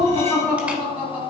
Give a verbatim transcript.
(no speech)